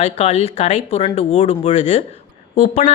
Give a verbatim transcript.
வாய்க்காலில் கரை புரண்டு ஓடும் பொழுது உப்பனா